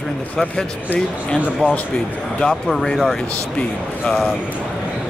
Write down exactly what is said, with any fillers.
During the club head speed and the ball speed, Doppler radar is speed. Uh,